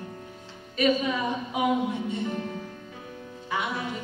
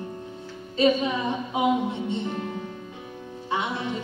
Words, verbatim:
If I only knew I'd